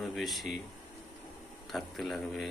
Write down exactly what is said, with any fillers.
বেশি থাকতে লাগবে।